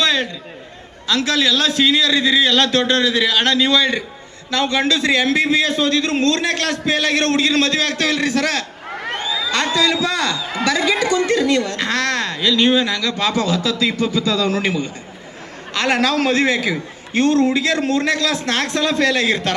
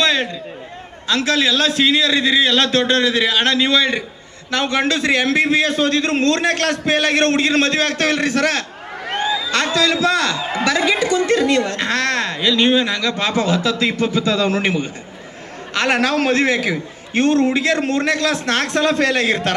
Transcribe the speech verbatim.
ಹೇಳ್ರಿ ಅಂಕಲ್, ಎಲ್ಲ ಸೀನಿಯರ್ ಇದ್ದೀರಿ, ಎಲ್ಲ ದೊಡ್ಡವ್ರು ಇದ್ದೀರಿ. ಅಣ್ಣ ನೀವು ಹೇಳ್ರಿ, ನಾವು ಗಂಡಸ್ರಿ ಎಂ ಬಿ ಬಿ ಎಸ್ ಓದಿದ್ರು ಮೂರನೇ ಕ್ಲಾಸ್ ಫೇಲ್ ಆಗಿರೋ ಹುಡುಗಿನ ಮದುವೆ ಆಗ್ತಾವಿಲ್ರಿ ಸರ? ಆಗ್ತಾವಿಲ್ಲಪ್ಪ? ಬರ್ಗಿಟ್ಟು ಕುಂತೀರಿ ನೀವು? ಹಾ, ಎಲ್ಲಿ ನೀವೇನು ಹಂಗ ಪಾಪ ಹತ್ತತ್ತು ಇಪ್ಪತ್ತು ಅದಾವ ನೋಡಿ ನಿಮಗೆ. ಅಲ್ಲ, ನಾವು ಮದುವೆ ಹಾಕಿವಿ. ಇವ್ರು ಹುಡುಗಿಯರು ಮೂರನೇ ಕ್ಲಾಸ್ ನಾಲ್ಕು ಸಲ ಫೇಲ್ ಆಗಿರ್ತಾರ.